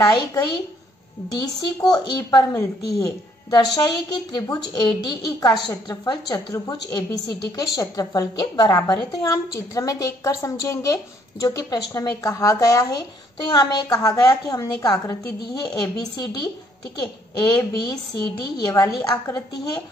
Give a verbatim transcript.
हटाई गई डीसी को ई पर मिलती है। दर्शाइए कि त्रिभुज एडीई का क्षेत्रफल चतुर्भुज एबीसीडी के क्षेत्रफल के बराबर है। तो यहाँ हम चित्र में देखकर समझेंगे जो कि प्रश्न में कहा गया है। तो यहाँ में कहा गया कि हमने एक आकृति दी है एबीसीडी, ठीक है, ए बी सी डी ये वाली आकृति है